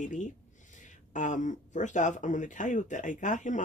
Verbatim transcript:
Um, first off, I'm going to tell you that I got him